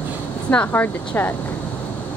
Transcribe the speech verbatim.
It's not hard to check.